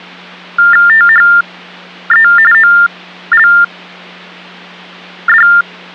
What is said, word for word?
(no speech)